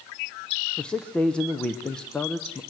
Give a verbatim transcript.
For six days in the week they spouted sm-